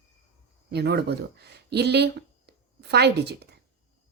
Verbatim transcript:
ನೀವು ನೋಡ್ಬೋದು ಇಲ್ಲಿ ಫೈವ್ ಡಿಜಿಟ್ ಇದೆ.